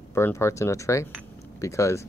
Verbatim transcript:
burn parts in a tray because